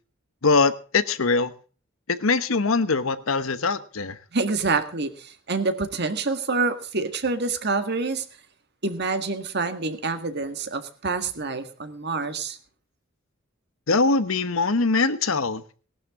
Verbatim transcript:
But it's real. It makes you wonder what else is out there. Exactly. And the potential for future discoveries. Imagine finding evidence of past life on Mars. That would be monumental.